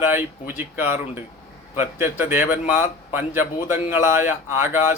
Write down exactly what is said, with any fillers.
ായി പൂജിക്കാറുണ്ട്. പ്രത്യക്ഷ ദേവന്മാർ പഞ്ചഭൂതങ്ങളായ ആകാശ,